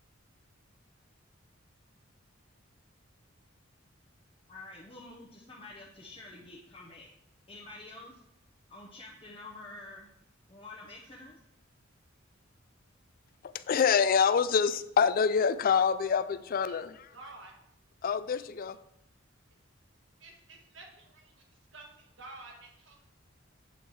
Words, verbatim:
All right, we'll move to somebody else to Shirley get come back. Anybody else on chapter number one of Exodus? Hey, I was just, I know you had called me. I've been trying to. Oh, there she go.